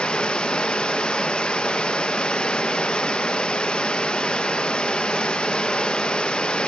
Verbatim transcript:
(no speech)